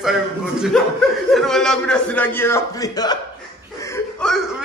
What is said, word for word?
Sorry, I'm going to. You know, I'm going to see that game play.